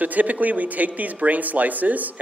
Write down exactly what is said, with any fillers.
So typically we take these brain slices